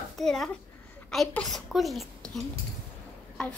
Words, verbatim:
Tira. Aí passo com o líquido. Aí